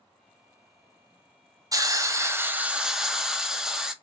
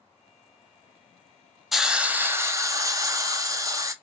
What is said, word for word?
(no speech)